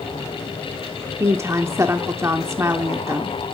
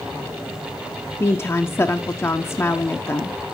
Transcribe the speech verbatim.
"Meantime," said Uncle John, smiling at them,